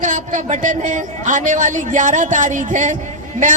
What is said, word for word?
आपका बटन है, आने वाली ग्यारह तारीख है। मैं